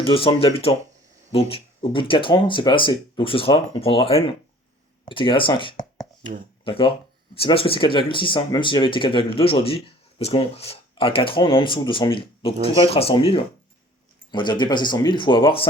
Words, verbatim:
de cent mille habitants. Donc, au bout de quatre ans, c'est pas assez. Donc ce sera, on prendra n est égal à cinq. Mmh. D'accord? C'est parce que c'est quatre virgule six, hein. Même si j'avais été quatre virgule deux, j'aurais dit, parce qu'à quatre ans, on est en dessous de cent mille. Donc ouais, pour être à cent mille, on va dire dépasser cent mille, il faut avoir cinq.